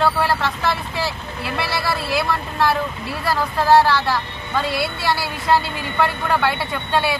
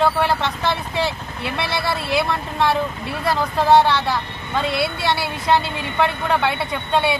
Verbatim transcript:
ఒకవేళ ప్రస్తావిస్తే ఎమ్మెల్యే గారు ఏమంటున్నారు, డివిజన్ వస్తుందా రాదా, మరి ఏంది అనే విషయాన్ని మీరు ఇప్పటికి కూడా బయట చెప్తలేరు.